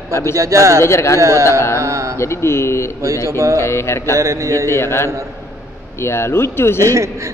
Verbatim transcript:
habis jajar. Batu jajar kan, ya, botak kan. Nah. Jadi di dinaikin kayak haircut gitu ya, ya kan. Benar. Ya lucu sih.